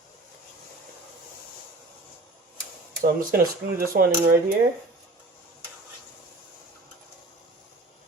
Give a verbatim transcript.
So I'm just going to screw this one in right here.